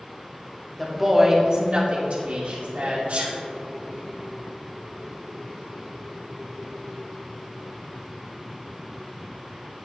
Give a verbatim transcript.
The boy is nothing to me, she said.